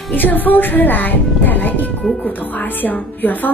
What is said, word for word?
一阵风吹来，带来一股股的花香。远方